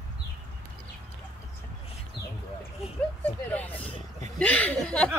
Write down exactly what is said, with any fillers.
Spit on it.